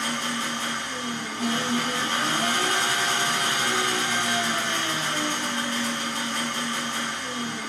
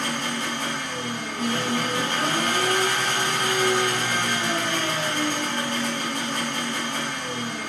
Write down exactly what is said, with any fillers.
(no speech)